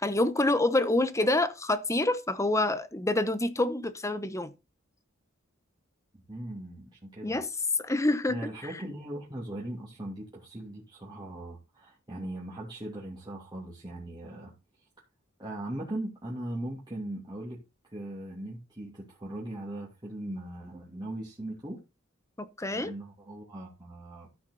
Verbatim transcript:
فاليوم كله اوفر اول كده خطير، فهو دادا دودي توب بسبب اليوم. امم عشان كده يس. يعني الحاجات اللي هي واحنا صغيرين اصلا دي التفاصيل دي بصراحة يعني ما حدش يقدر ينساها خالص يعني. آه، عامة انا ممكن اقولك آه، ان انتي تتفرجي على فيلم آه، ناوي سي مي تو، اوكي. لان هو آه،